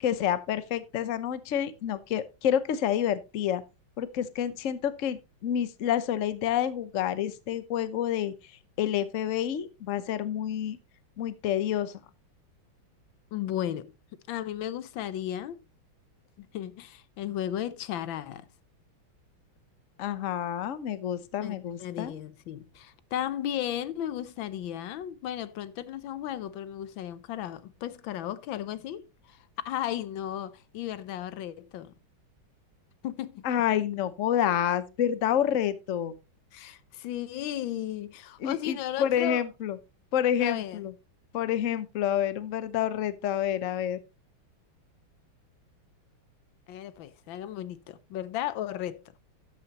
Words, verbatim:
que sea perfecta esa noche, no quiero, quiero que sea divertida, porque es que siento que mis, la sola idea de jugar este juego de el F B I va a ser muy, muy tediosa. Bueno, a mí me gustaría el juego de charadas. Ajá, me gusta, Me me gusta. gustaría, sí. También me gustaría, bueno, pronto no sea un juego, pero me gustaría un karaoke, pues karaoke, algo así. Ay, no, y verdad o reto. Ay, no jodas, ¿verdad o reto? Sí, o Y, si no y, el por otro, ejemplo, por a ver, ejemplo, por ejemplo, a ver, un verdad o reto, a ver, a ver. a ver, pues, hagan bonito, ¿verdad o reto?